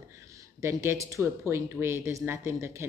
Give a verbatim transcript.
than get to a point where there's nothing that can